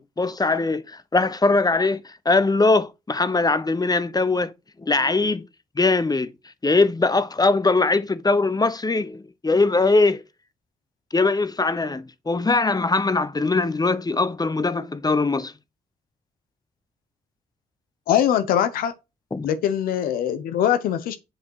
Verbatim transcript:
بص عليه، راح اتفرج عليه، قال له محمد عبد المنعم دوت لعيب جامد، يا يبقى افضل لعيب في الدوري المصري يا يبقى ايه، يبقى ينفع نادي. وفعلا محمد عبد المنعم دلوقتي افضل مدافع في الدوري المصري. ايوه انت معاك حق، لكن دلوقتي مفيش